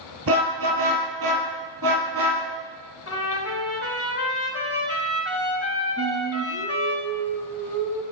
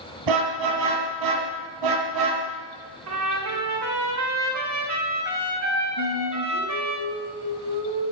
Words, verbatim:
(no speech)